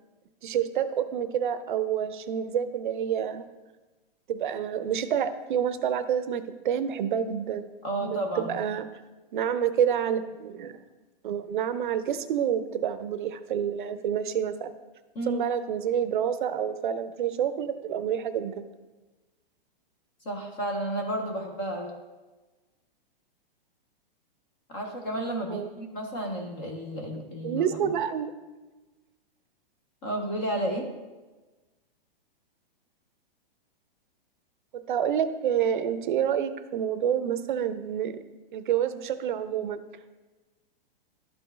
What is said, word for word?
تيشيرتات قطن كده او شميزات اللي هي تبقى مشيتها في قماش طالعه كده اسمها كتان، بحبها جدا. اه طبعا بتبقى ناعمه كده على اه ناعمه على الجسم وبتبقى مريحه في ال- في المشي مثلا، خصوصا بقى لو تنزلي دراسه او فعلا تروحي شغل بتبقى مريحه جدا. صح فعلا، انا برضو بحبها أوي. عارفه كمان لما اه بيجيب مثلا ال ال ال بالنسبه ال- بقى اه بتقولي على ايه؟ كنت هقول لك انت ايه رايك في موضوع مثلا الجواز بشكل عموما؟